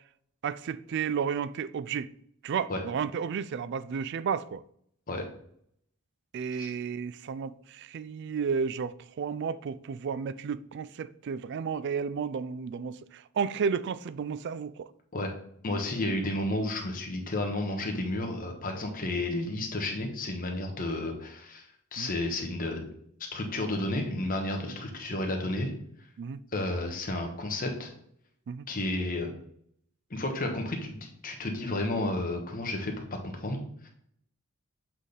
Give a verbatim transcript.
accepter l'orienté objet. Tu vois, Ouais, l'orienté objet, c'est la base de chez base, quoi. ouais. Et ça m'a pris euh, genre trois mois pour pouvoir mettre le concept vraiment réellement dans mon, dans mon, cer- ancrer le concept dans mon cerveau, quoi. Ouais, moi aussi, il y a eu des moments où je me suis littéralement mangé des murs. Euh, par exemple, les, les listes chaînées, c'est une manière de, Mhm, c'est, c'est une euh, structure de données, une manière de structurer la donnée. mhm, Euh, c'est un concept mhm, qui est, euh, une fois que tu l'as compris, tu, te dis tu te dis vraiment euh, comment j'ai fait pour pas comprendre.